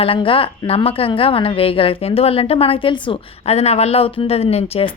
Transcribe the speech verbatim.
బలంగా నమ్మకంగా మనం వేయగలుగుతాం. ఎందువల్లంటే మనకు తెలుసు అది నా వల్ల అవుతుంది, అది నేను చేస్తాను.